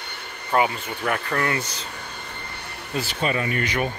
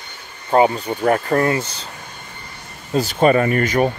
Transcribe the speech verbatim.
problems with raccoons. This is quite unusual.